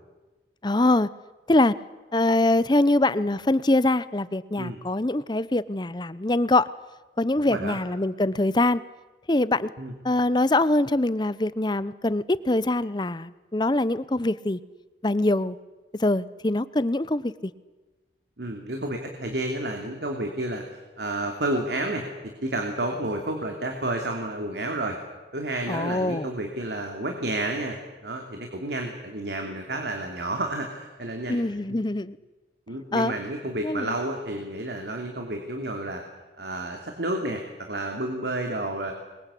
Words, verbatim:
Ờ, tức là, ờ, theo như bạn, ờ, phân chia ra là việc nhà Ừm. có những cái việc nhà làm nhanh gọn, có những Đúng rồi việc đó. nhà là mình cần thời gian. Thế thì bạn, Ừm. ờ, nói rõ hơn cho mình là việc nhà cần ít thời gian là nó là những công việc gì? Và nhiều giờ thì nó cần những công việc gì? Ừm, những công việc ít thời gian á là những công việc như là, ờ, phơi quần áo nè, thì chỉ cần có mười phút là đã phơi xong, a, quần áo rồi. Thứ hai nữa là những công Ồ! việc như là quét nhà đó nha, đó, thì nó cũng nhanh, tại vì nhà mình, à, khá là là nhỏ nên là nó nhanh. Ừm, nhưng Ờ, mà những cái công việc mà nhưng lâu á thì mình nghĩ là nó những công việc giống như là, à, xách nước nè, hoặc là bưng bê đồ, à